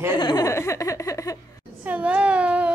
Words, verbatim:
Hello.